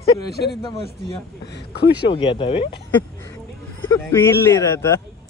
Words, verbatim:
Expression इतना मस्त किया, खुश हो गया था वे, फील ले रहा था।